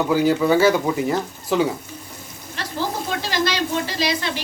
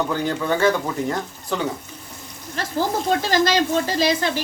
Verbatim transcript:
போறீங்க இப்போ வெங்காயத்தை போட்டீங்க சொல்லுங்க. சோம்பு போட்டு வெங்காயம் போட்டு லேசா